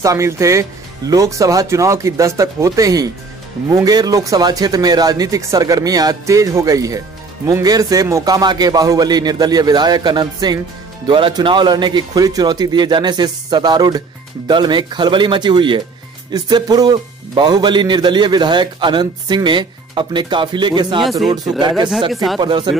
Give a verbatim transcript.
शामिल थे। लोकसभा चुनाव की दस्तक होते ही मुंगेर लोकसभा क्षेत्र में राजनीतिक सरगर्मियां तेज हो गई है। मुंगेर से मोकामा के बाहुबली निर्दलीय विधायक अनंत सिंह द्वारा चुनाव लड़ने की खुली चुनौती दिए जाने से सत्तारूढ़ दल में खलबली मची हुई है। इससे पूर्व बाहुबली निर्दलीय विधायक अनंत सिंह ने अपने काफिले के साथ रोड शो करके शक्ति प्रदर्शन